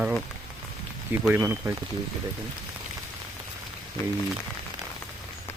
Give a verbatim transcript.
আরও কী পরিমাণ ক্ষয়ক্ষতি হয়েছে দেখেন। এই